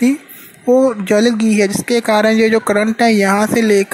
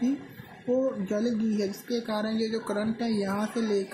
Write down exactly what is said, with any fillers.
वो जल गई है, जिसके कारण ये जो करंट है यहाँ से लेकर